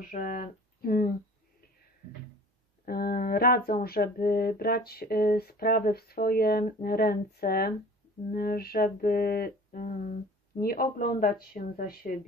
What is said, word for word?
że radzą, żeby brać sprawy w swoje ręce, żeby nie oglądać się za siebie,